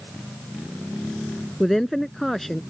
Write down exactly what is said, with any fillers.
With infinite caution,